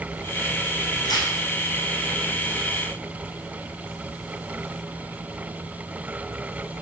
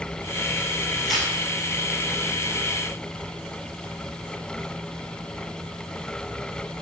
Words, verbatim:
(no speech)